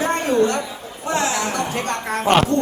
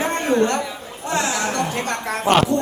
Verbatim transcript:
ได้อยู่ครับการต้องเช็คอาการ